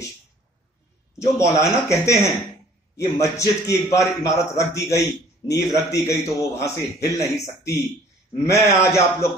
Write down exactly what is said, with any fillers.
जो मौलाना कहते हैं ये मस्जिद की एक बार इमारत रख दी गई, नींव रख दी गई तो वो वहां से हिल नहीं सकती। मैं आज आप लोग